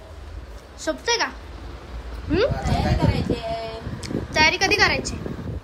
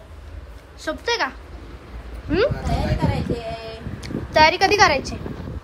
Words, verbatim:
सोपतंय का? तयारी करायची. तयारी कधी करायची?